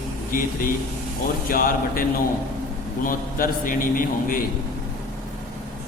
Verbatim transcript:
जी three और चार बटे नौ गुणोत्तर श्रेणी में होंगे।